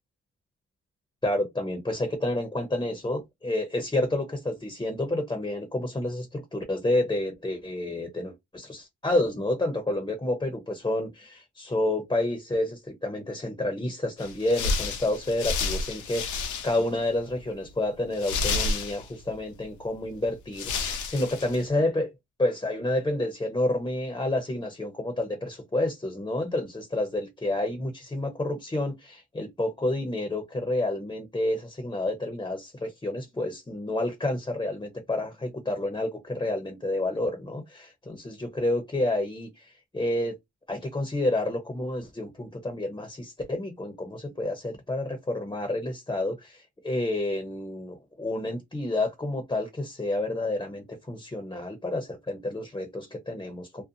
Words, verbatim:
Claro, también pues hay que tener en cuenta en eso. Eh, es cierto lo que estás diciendo, pero también cómo son las estructuras de, de, de, de nuestros estados, ¿no? Tanto Colombia como Perú pues son, son países estrictamente centralistas también, no son estados federativos en que cada una de las regiones pueda tener autonomía justamente en cómo invertir, sino que también se dep- pues hay una dependencia enorme a la asignación como tal de presupuestos, ¿no? Entonces, tras del que hay muchísima corrupción, el poco dinero que realmente es asignado a determinadas regiones, pues no alcanza realmente para ejecutarlo en algo que realmente dé valor, ¿no? Entonces yo creo que ahí eh, hay que considerarlo como desde un punto también más sistémico en cómo se puede hacer para reformar el Estado en una entidad como tal que sea verdaderamente funcional para hacer frente a los retos que tenemos